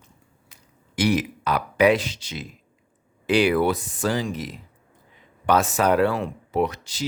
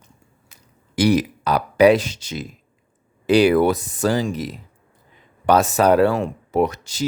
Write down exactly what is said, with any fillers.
E a peste e o sangue passarão por ti,